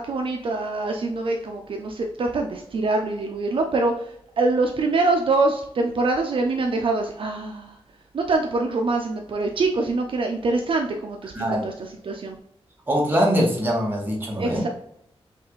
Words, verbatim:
qué bonito, así no ve como que no se tratan de estirarlo y diluirlo, pero los primeros dos temporadas a mí me han dejado así, ah, no tanto por el romance, sino por el chico, sino que era interesante cómo te explican toda esta situación. Outlander se llama, me has dicho, ¿no? Exacto.